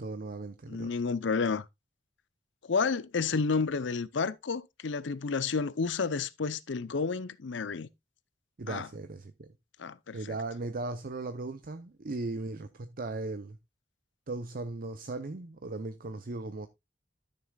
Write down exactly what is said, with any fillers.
todo nuevamente. Pero... Ningún problema. ¿Cuál es el nombre del barco que la tripulación usa después del Going Merry? Gracias, ah. gracias. Ah, perfecto. Necesitaba, necesitaba solo la pregunta y mi respuesta es el Thousand No Sunny, o también conocido como